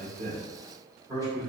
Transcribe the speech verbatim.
First, we